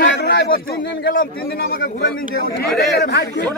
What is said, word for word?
তিন দিন গেলাম, তিন দিন আমাকে ঘুরে নিন।